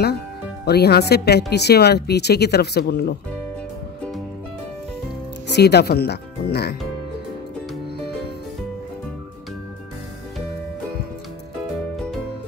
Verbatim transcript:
और यहाँ से पीछे वाले पीछे की तरफ से बुन लो, सीधा फंदा बुनना है।